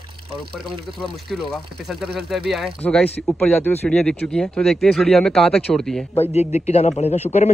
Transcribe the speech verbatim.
और ऊपर का मुझे थोड़ा मुश्किल होगा, फिसलते फिसलते भी आए। सो गाइस ऊपर जाते हुए सीढ़ियां दिख चुकी हैं, तो देखते हैं सीढ़ियां हमें कहाँ तक छोड़ती हैं। भाई देख देख के जाना पड़ेगा। शुक्र है